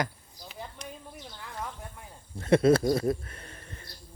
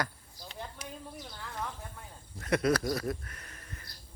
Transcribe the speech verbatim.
แบตไม่ไม่มีปัญหาหรอกแบตไม่น่ะ